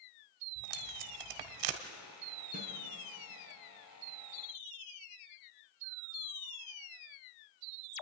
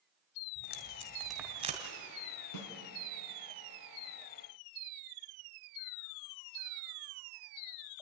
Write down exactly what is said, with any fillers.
(no speech)